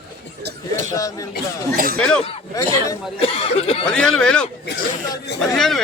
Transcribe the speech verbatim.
పదిహేను వేలు పదిహేను వేలు